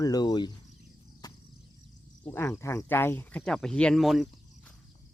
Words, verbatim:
เลยอุกอ่างทางใจข้าเจ้าไปเฮียนมน